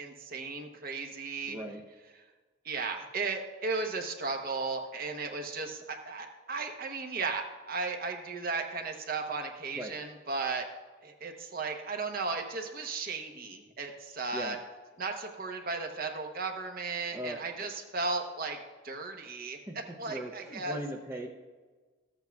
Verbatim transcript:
insane, crazy. Right. Yeah, it it was a struggle, and it was just I I I I mean, yeah, I I do that kinda stuff on Right. occasion, but I it's like, I don't know, it just was shady. It's, uh, Yeah. not supported by the federal government, and Ugh. I just felt, like, dirty, like, For I wanting guess. to pay.